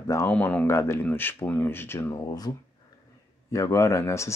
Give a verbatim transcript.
Dá uma alongada ali nos punhos de novo. E agora, nessa